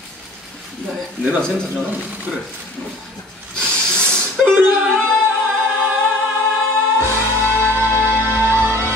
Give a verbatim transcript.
네. 내가 센터잖아. 그래.